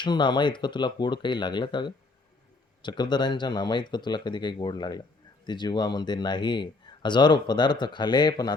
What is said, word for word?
नामा इतकं तुला गोड काही लागलं का गं? चक्रधरांच्या नामा इतकं तुला कधी काही गोड लागलं? ती जिव्हा म्हणते नाही, हजारो पदार्थ खाल्ले पण